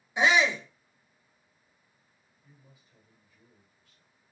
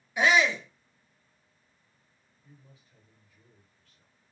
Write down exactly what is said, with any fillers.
Hey!